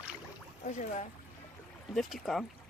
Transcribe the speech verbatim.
оживе. Де втікав?